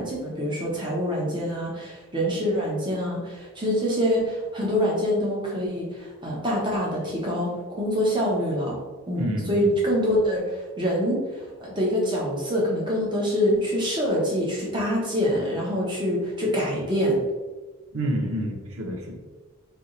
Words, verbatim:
比如说财务软件啊、人事软件啊，其实这些很多软件都可以呃大大的提高工作效率了。嗯，所嗯，以更多的人呃的一个角色，可能更多的是去设计、去搭建，然后去去改变。嗯嗯，是的，是的。